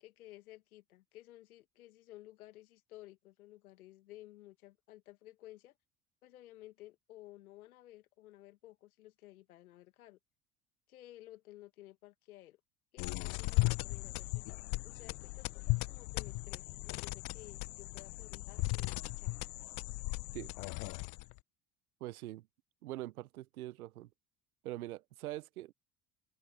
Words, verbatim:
que quede cerquita, que son si, que si son lugares históricos o lugares de mucha alta frecuencia, pues obviamente o no van a ver o van a ver pocos y los que hay van a ver caros, que el hotel no tiene parqueadero, que no hay lugares para ir a reposar. O sea, que estas cosas como que me estresan, en vez de que yo pueda coger un taxi y marchar. Sí, pues sí. Bueno, en parte tienes razón. Pero mira, ¿sabes qué?